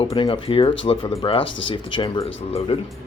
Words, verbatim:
Opening up here to look for the brass to see if the chamber is loaded.